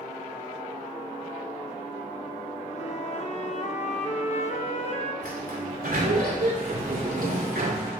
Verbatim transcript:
(no speech)